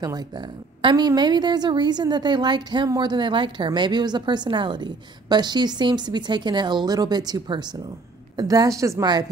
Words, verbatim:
Something like that. I mean, maybe there's a reason that they liked him more than they liked her. Maybe it was the personality. But she seems to be taking it a little bit too personal. That's just my opinion.